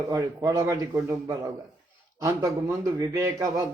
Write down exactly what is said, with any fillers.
వాడి కూడబట్టి కుటుంబరావుగా అంతకుముందు వివేకవ